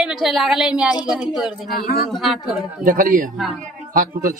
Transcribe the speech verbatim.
मिठे लागले में आई गई तोड़ देना ये हाथ थोड़े देख लिए हां हाथ टूटल